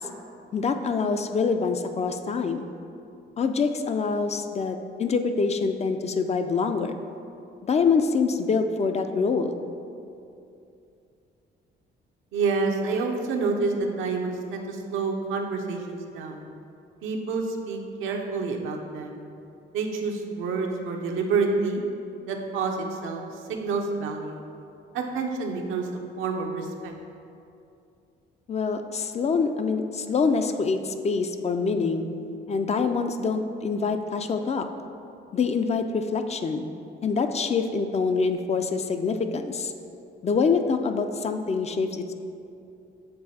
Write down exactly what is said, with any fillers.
That allows relevance across time. Objects allows that interpretation tend to survive longer. Diamond seems built for that role. Yes, I also noticed that diamonds tend to slow conversations down. People speak carefully about them. They choose words more deliberately. That pause itself signals value. Attention becomes a form of respect. Well, slow, I mean, slowness creates space for meaning, and diamonds don't invite casual talk. They invite reflection, and that shift in tone reinforces significance. The way we talk about something shapes its